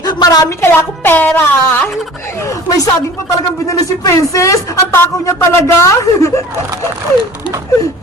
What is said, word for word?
Marami kaya akong pera. May saging pa talagang binili si Princess. Ang takaw niya talaga.